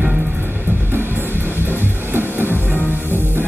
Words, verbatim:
(no speech)